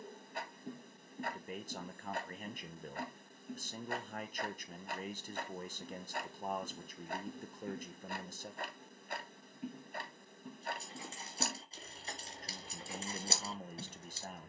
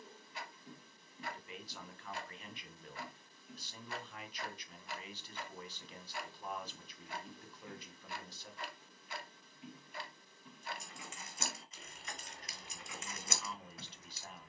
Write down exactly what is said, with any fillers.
Debates on the Comprehension Bill. The single high churchman raised his voice against the clause which relieved the clergy from the necessity contained in the homilies to be sound.